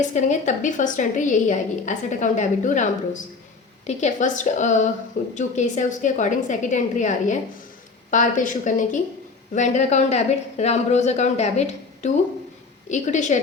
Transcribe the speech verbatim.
करेंगे तब भी फर्स्ट एंट्री यही आएगी, asset account debit to Ram Bros. ठीक है, फर्स्ट जो केस है उसके अकॉर्डिंग सेकंड एंट्री आ रही है पार पे इशू करने की, vendor account debit, Ram Bros account debit to equity share